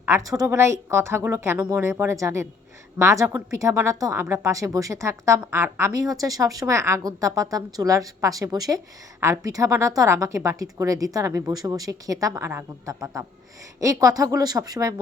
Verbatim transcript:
আর ছোটোবেলায় কথাগুলো কেন মনে পড়ে জানেন? মা যখন পিঠা বানাতো আমরা পাশে বসে থাকতাম, আর আমি হচ্ছে সবসময় আগুন তাপাতাম চুলার পাশে বসে, আর পিঠা বানাতো আর আমাকে বাটিত করে দিত, আর আমি বসে বসে খেতাম আর আগুন তাপাতাম। এই কথাগুলো সবসময়